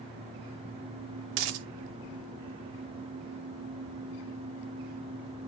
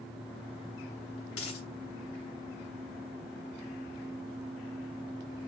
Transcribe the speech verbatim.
(no speech)